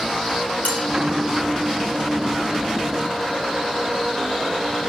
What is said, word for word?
(no speech)